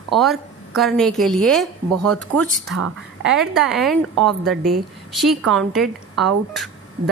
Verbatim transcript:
और करने के लिए बहुत कुछ था। At the end of the day she counted out